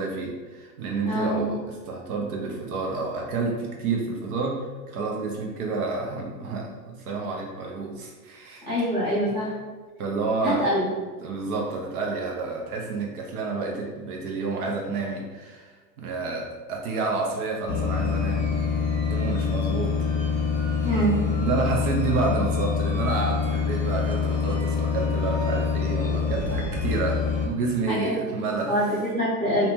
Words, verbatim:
فيه، لان انت اه. لو استهترت بالفطار او اكلت كتير في الفطار خلاص جسمك كده السلام عليكم هيبوظ. ايوه ايوه صح. فاللي هو هتقل. بالظبط هتتقلي، هتحس انك كسلانه بقيت بقيت اليوم عايزه تنامي. آه، هتيجي على العصريه خلاص انا عايزه انام، يوم مش مظبوط. مم. ده انا حسيت بيه بعد ما اتصبت، لان انا قعدت في البيت بقى اكلت بطاطس واكلت بقى مش عارف ايه واكلت حاجات كتيره وجسمي حاجات. ملى. اه، جسمك تقل.